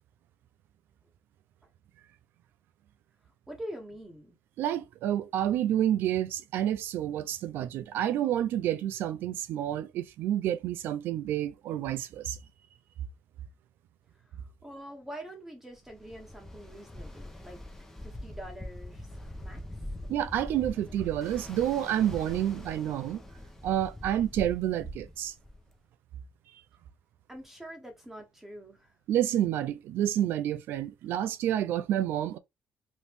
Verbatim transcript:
What do you mean? Like, uh, are we doing gifts? And if so, what's the budget? I don't want to get you something small if you get me something big, or vice versa. Or why don't we just agree on something reasonable, like fifty dollars max? Yeah, I can do fifty dollars though I'm warning by now. Uh, I'm terrible at gifts. I'm sure that's not true. Listen, my, de- listen, my dear friend. Last year I got my mom